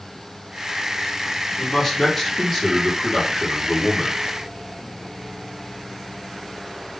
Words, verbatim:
We must next consider the production of the woman.